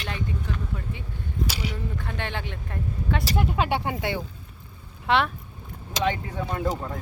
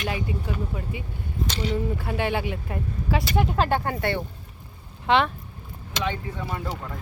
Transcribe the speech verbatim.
Lighting कमी पडते म्हणून खंडायला लागलेत. काय कशासाठी खड्डा खणताय हो? हा लाईटीचा मांडव करायचा.